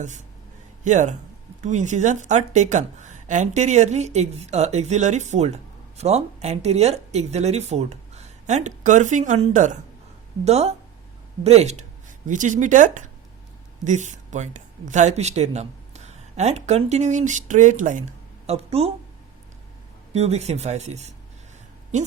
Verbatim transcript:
Here two incisions are taken anteriorly ex, uh, axillary fold from anterior axillary fold and curving under the breast, which is meet at this point, xiphisternum, and continue in straight line up to pubic symphysis.